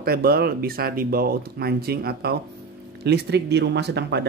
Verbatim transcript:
portable, bisa dibawa untuk mancing atau listrik di rumah sedang padam